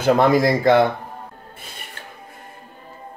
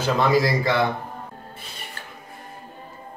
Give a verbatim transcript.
Że mamilenka.